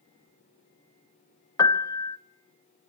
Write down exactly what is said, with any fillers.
(no speech)